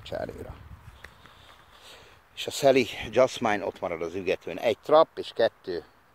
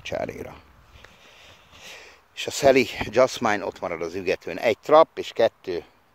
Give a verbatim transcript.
cseréra. És a Szeli Jasmine ott marad az ügetőn. Egy trap és kettő